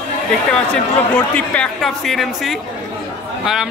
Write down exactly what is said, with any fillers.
দেখতে পাচ্ছেন পুরো ভর্তি প্যাকড আপ সিএনএমসি। আর